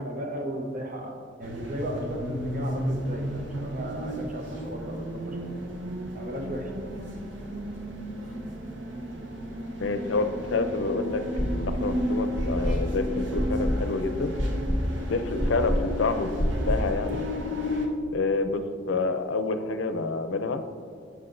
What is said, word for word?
بقى وازاي احقق يعني ازاي بقى اشتغل في الجامعه عملت ازاي عشان انا حاجه مش عارف اصورها ما عملهاش وحشه. ماشي، هو بسبب المعلومات بتاعتك احنا مكتوبه ازاي بتكون فعلا حلوه جدا تفرق فعلا في التعامل بتاعها يعني. بص، اول حاجه بعملها